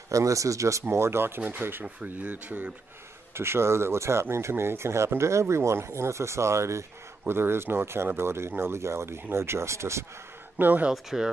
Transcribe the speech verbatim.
And this is just more documentation for YouTube to show that what's happening to me can happen to everyone in a society where there is no accountability, no legality, no justice, no health care.